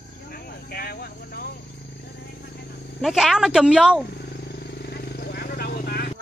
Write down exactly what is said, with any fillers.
Lấy cái áo nó chùm vô.